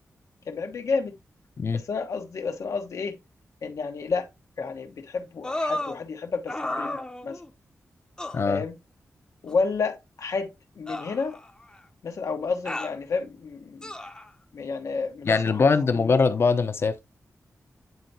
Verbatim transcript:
كان بيحب جامد. مم. بس انا قصدي بس انا قصدي ايه، ان يعني لا، يعني بتحب حد وحد يحبك بس من هنا مثلا، اه. فاهم؟ ولا حد من هنا مثلا، او قصدي يعني فاهم، م- يعني من يعني نفس البعد المحافظة. مجرد بعد مسافة.